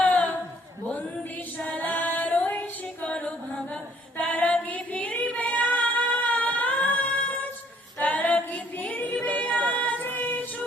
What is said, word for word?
বন্দিশালার ওই শিকল ভাঙা, তারা কি ফিরবে আজ, তারা কি ফিরবে আজ?